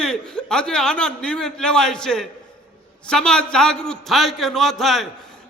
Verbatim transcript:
આજે આના નિવેદ લેવાય છે. સમાજ જાગૃત થાય કે ન થાય